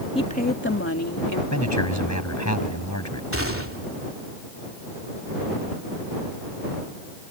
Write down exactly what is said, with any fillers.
He paid the money. Expenditure is a matter of habit enlargement.